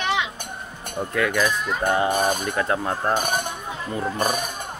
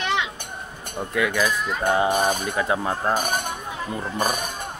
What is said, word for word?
Oke guys, kita beli kacamata Murmer